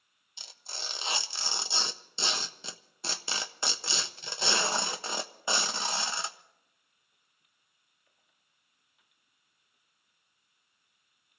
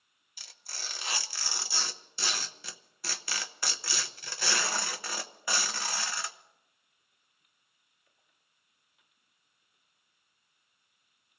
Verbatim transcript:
(no speech)